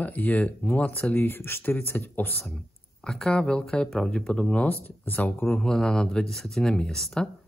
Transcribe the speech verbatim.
je nula celá štyridsaťosem. Aká veľká je pravdepodobnosť zaokrúhlená na dve desatiny miesta,